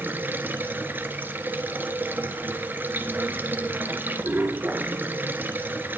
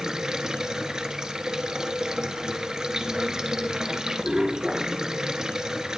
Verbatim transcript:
(no speech)